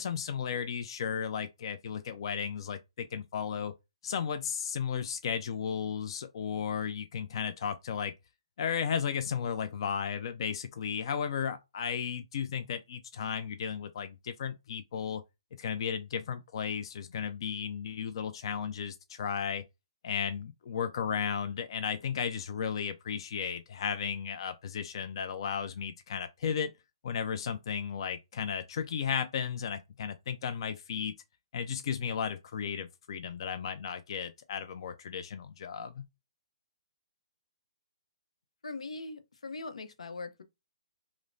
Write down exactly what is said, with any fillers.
some similarities, sure. Like if you look at weddings, like they can follow somewhat similar schedules, or you can kind of talk to like, or it has like a similar like vibe, basically. However, I do think that each time you're dealing with like different people, it's going to be at a different place. There's going to be new little challenges to try and work around. And I think I just really appreciate having a position that allows me to kind of pivot whenever something like kind of tricky happens and I can kind of think on my feet. And it just gives me a lot of creative freedom that I might not get out of a more traditional job. For me, for me, what makes my work